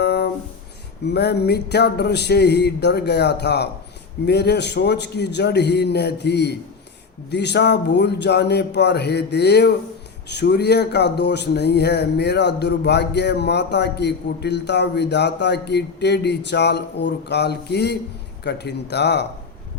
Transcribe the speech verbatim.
मैं मिथ्या डर से ही डर गया था, मेरे सोच की जड़ ही न थी। दिशा भूल जाने पर हे देव सूर्य का दोष नहीं है, मेरा दुर्भाग्य माता की कुटिलता, विधाता की टेढ़ी चाल और काल की कठिनता।